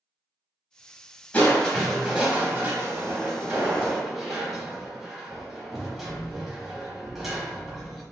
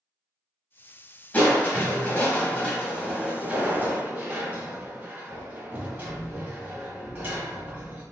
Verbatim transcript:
(no speech)